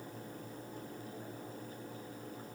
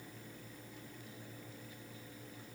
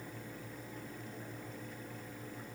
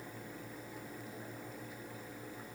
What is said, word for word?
(no speech)